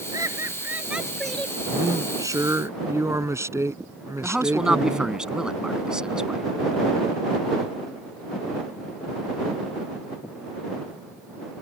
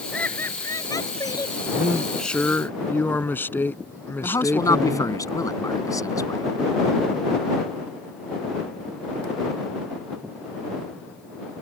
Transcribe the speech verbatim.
That's pretty. Mm, sir, you are mistake mistaken. The house will not be furnished. I like Marcus and his wife.